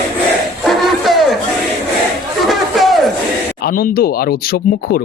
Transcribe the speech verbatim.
আনন্দ আর উৎসবমুখর